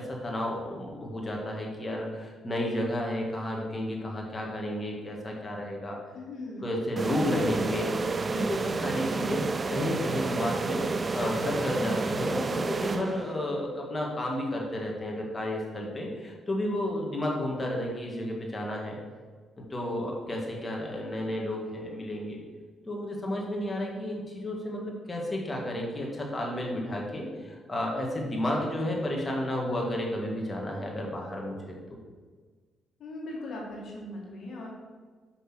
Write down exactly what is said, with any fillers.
ऐसा तनाव हो जाता है कि यार नई जगह है, कहाँ रुकेंगे, कहाँ क्या करेंगे, कैसा क्या रहेगा, कैसे लोग रहेंगे, ये सारी चीज़ें कहीं न कहीं दिमाग में अ, घर कर जाती हैं और दिन भर अ, अपना काम भी करते रहते हैं अगर कार्यस्थल पे, तो भी वो दिमाग घूमता रहता है कि इस जगह पे जाना है, तो अब कैसे क्या नए-नए लोग हैं, मिलेंगे। तो मुझे समझ में नहीं आ रहा है कि इन चीज़ों से मतलब कैसे क्या करें कि अच्छा तालमेल बिठा के अ, ऐसे दिमाग जो है परेशान ना हुआ करे कभी भी जाना है अगर बाहर मुझे तो। हुँ, बिल्कुल आप परेशान मत होइए और